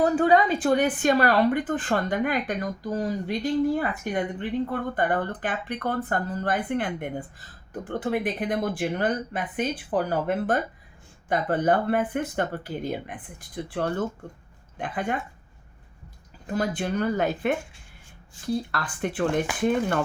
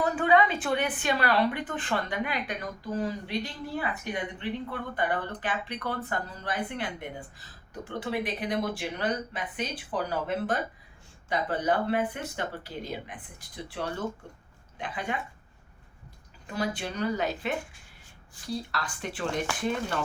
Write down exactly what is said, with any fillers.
বন্ধুরা আমি চলে এসেছি আমার অমৃত সন্ধানে একটা নতুন রিডিং নিয়ে। আজকে যাদের রিডিং করব তারা হলো Capricorn, San, moon, rising and venous. তো প্রথমে দেখে দেবো জেনারেল মেসেজ ফর নভেম্বর, তারপর লাভ মেসেজ, তারপর কেরিয়ার মেসেজ। তো চলো দেখা যাক তোমার জেনারেল লাইফে কি আসতে চলেছে।